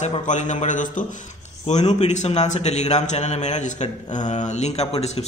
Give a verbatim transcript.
पर calling number है दोस्तों। कोहिनूर प्रिडिक्शन नाम से टेलीग्राम चैनल है मेरा, जिसका लिंक आपको डिस्क्रिप्शन